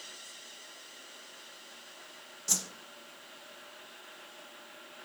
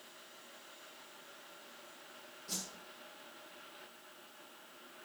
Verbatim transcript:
(no speech)